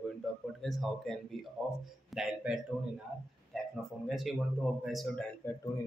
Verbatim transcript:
going to talk about guys how can we off dial pad tone in our Technophone guys. You want to off guys your dial pad tone in